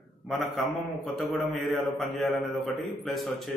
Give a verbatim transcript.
మన ఖమ్మం కొత్తగూడెం ఏరియాలో పనిచేయాలనేది ఒకటి, ప్లస్ వచ్చే